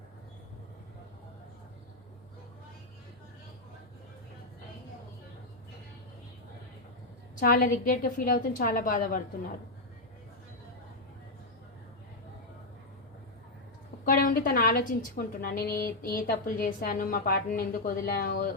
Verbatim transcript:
చాలా రిగ్రెట్గా ఫీల్ అవుతుంది, చాలా బాధపడుతున్నారు. ఒక్కడే ఉండి తను ఆలోచించుకుంటున్నాను, నేను ఏ ఏ తప్పులు చేశాను, మా పార్ట్నర్ని ఎందుకు వదిలా